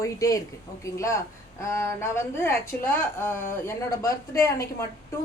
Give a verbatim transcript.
போயிட்டே இருக்குது. ஓகேங்களா, நான் வந்து ஆக்சுவலாக என்னோடய பர்த்டே அன்னைக்கு மட்டும்